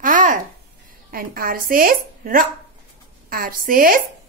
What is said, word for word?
R. And R says R. R says